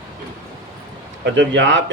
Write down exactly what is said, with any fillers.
और जब यहाँ